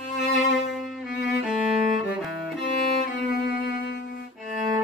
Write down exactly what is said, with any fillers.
(no speech)